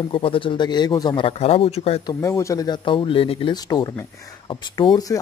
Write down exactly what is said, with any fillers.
हमको पता चलता है कि एक होज़ हमारा ख़राब हो चुका है, तो मैं वो चले जाता हूँ लेने के लिए स्टोर में। अब स्टोर से